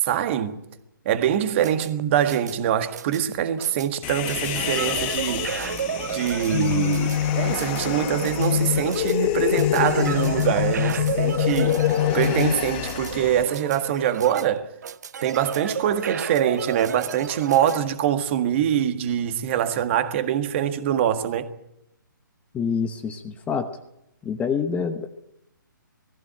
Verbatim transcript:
saem é bem diferente da gente, né? Eu acho que por isso que a gente sente tanto essa diferença de, de... É isso, a gente muitas vezes não se sente representado ali no lugar, né? Não se sente pertencente, porque essa geração de agora tem bastante coisa que é diferente, né? Bastante modos de consumir, de se relacionar, que é bem diferente do nosso, né? Isso, isso, de fato. E daí, né,